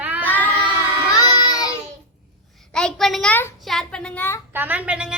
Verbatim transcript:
Like பண்ணுங்க, share பண்ணுங்க, comment பண்ணுங்க.